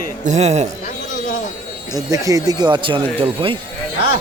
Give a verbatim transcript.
হ্যাঁ হ্যাঁ দেখি এদিকেও আছে অনেক জলপাই।